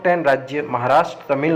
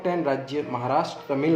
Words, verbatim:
ten राज्य महाराष्ट्र, तमिल